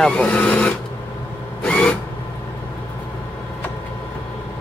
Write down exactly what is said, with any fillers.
level.